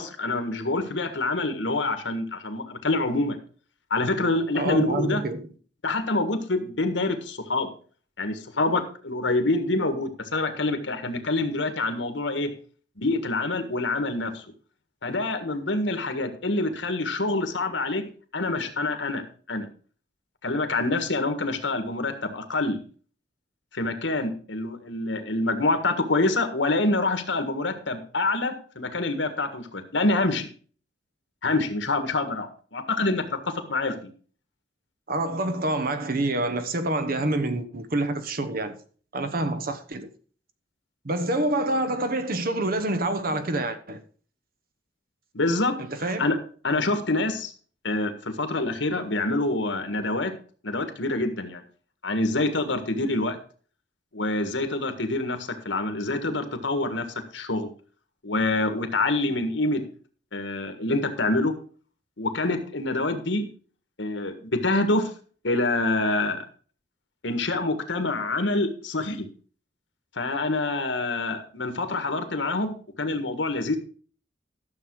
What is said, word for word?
مصر، انا مش بقول في بيئه العمل اللي هو عشان عشان بتكلم عموما. على فكره اللي احنا بنقوله ده ده حتى موجود في بين دايره الصحاب، يعني صحابك القريبين دي موجود، بس انا بتكلم احنا بنتكلم دلوقتي عن موضوع ايه؟ بيئه العمل والعمل نفسه. فده من ضمن الحاجات اللي بتخلي الشغل صعب عليك. انا مش انا انا انا اكلمك عن نفسي، انا ممكن اشتغل بمرتب اقل في مكان المجموعه بتاعته كويسه، ولا اني اروح اشتغل بمرتب اعلى في مكان البيئه بتاعته مش كويسه، لاني همشي همشي مش مش هقدر اقعد. واعتقد انك تتفق معايا في دي. انا اتفق طبعا معاك في دي. النفسيه طبعا دي اهم من كل حاجه في الشغل، يعني انا فاهمك صح كده، بس هو بقى ده طبيعه الشغل ولازم نتعود على كده يعني. بالظبط، انت فاهم. انا انا شفت ناس في الفتره الاخيره بيعملوا ندوات ندوات كبيره جدا يعني عن ازاي تقدر تدير الوقت، وازاي تقدر تدير نفسك في العمل، ازاي تقدر تطور نفسك في الشغل وتعلي من قيمه اللي انت بتعمله. وكانت الندوات دي بتهدف الى انشاء مجتمع عمل صحي. فانا من فتره حضرت معاهم وكان الموضوع لذيذ